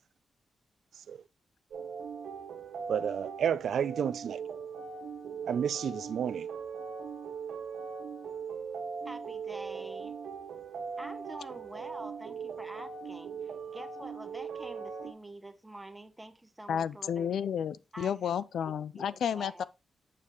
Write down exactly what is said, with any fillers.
So, but uh, Erica, how you doing tonight? I missed you this morning. Happy day. I'm doing well. Thank you for asking. Guess what? Lavette came to see me this morning. Thank you so much. I did. You're welcome. I came at the